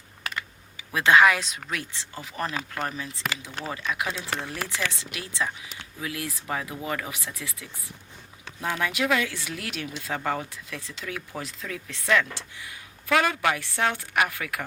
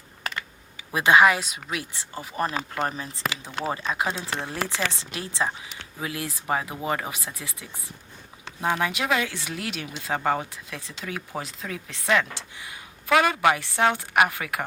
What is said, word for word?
with the highest rate of unemployment in the world, according to the latest data released by the World of Statistics. Now, Nigeria is leading with about thirty-three point three percent, followed by South Africa